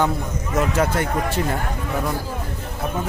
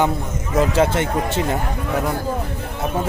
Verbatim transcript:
দর যাচাই করছি না, কারণ আপনাদের